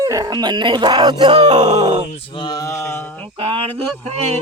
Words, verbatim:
મને ભાવતો હું કાઢ દો.